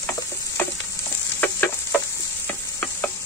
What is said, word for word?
(no speech)